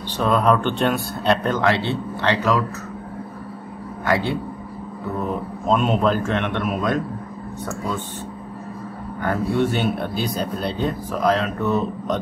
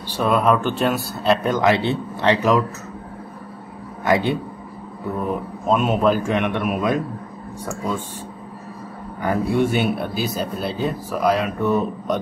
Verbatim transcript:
So how to change Apple I D, iCloud I D to one mobile to another mobile. Suppose I am using uh, this Apple I D, so I want to uh,